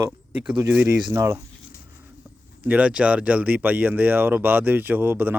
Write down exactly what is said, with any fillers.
ਇੱਕ ਦੂਜੇ ਦੀ ਰੀਸ ਨਾਲ ਜਿਹੜਾ ਚਾਰ ਜਲਦੀ ਪਾਈ ਜਾਂਦੇ ਆ ਔਰ ਬਾਅਦ ਦੇ ਵਿੱਚ ਉਹ ਬਦਨਾਮ